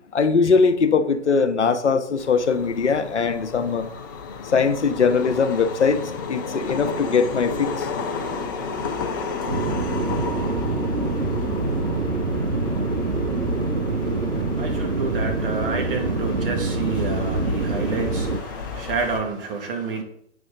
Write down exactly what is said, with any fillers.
I usually keep up with uh, NASA's social media and some uh, science journalism websites. It's enough to get my fix. I should do that. Uh, I tend to just see uh, the highlights shared on social media